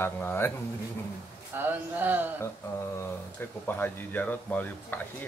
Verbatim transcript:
Tangan. Oh, no. Uh, uh, kayak ku Pak Haji Jarot mau dipahit.